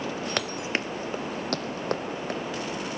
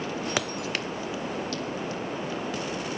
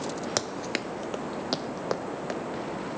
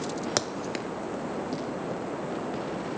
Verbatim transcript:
(no speech)